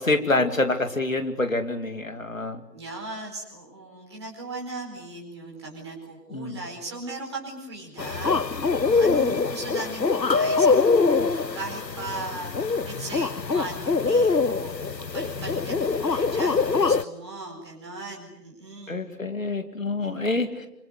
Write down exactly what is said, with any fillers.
Kasi plancha na kasi yun 'pag gano'n, eh, oo. Yes, oo. Ginagawa namin, yun kami nagkukulay. Hmm. So, meron kaming freedom. Kung anong gusto naming kulay. So, kahit pa let's say Monday, o magpalit-palit ka ng kulay diyan kung gusto mo, gano'n, mm. Perfect, oo. Eh